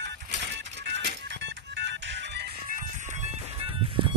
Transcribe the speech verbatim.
(no speech)